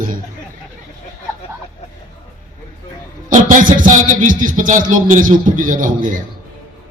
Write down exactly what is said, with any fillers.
और पैंसठ साल के बीस तीस पचास लोग मेरे से ऊपर के ज्यादा होंगे।